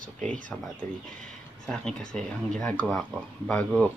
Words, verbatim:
Okay, sa battery. Sa akin kasi, ang ginagawa ko, bago